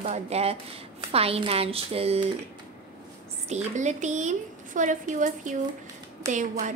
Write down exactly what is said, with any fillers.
about their financial stability. For a few of you, they worry